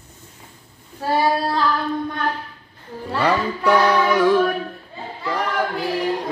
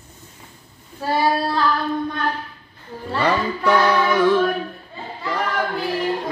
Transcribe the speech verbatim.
Selamat ulang tahun kami.